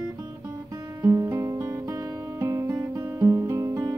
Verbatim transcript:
(no speech)